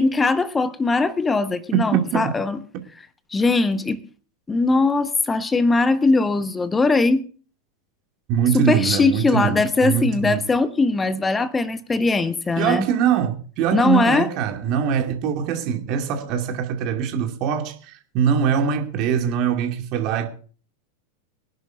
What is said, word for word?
Em cada foto maravilhosa aqui, não, sabe? Eu- Gente, e- nossa, achei maravilhoso, adorei. Muito Super lindo, né? chique Muito lá, lindo, deve ser assim, muito deve lindo. ser um rim, mas vale a pena a experiência, Pior que né? não, pior que Não não é, é? cara, não é, E porque assim, essa, essa cafeteria Vista do Forte não é uma empresa, não é alguém que foi lá